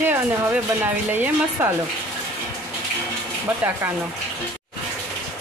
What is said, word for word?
અને હવે બનાવી લઈએ મસાલો બટાકાનો।